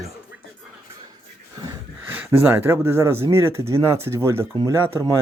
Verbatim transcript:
Не знаю, треба буде зараз заміряти. дванадцять вольт акумулятор має.